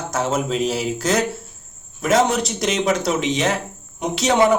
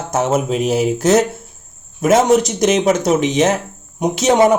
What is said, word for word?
தகவல் வெளியாயிருக்கு. விடாமுயற்சி திரைப்படத்துடைய முக்கியமான